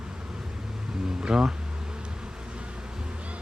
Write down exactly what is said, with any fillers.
Dobra.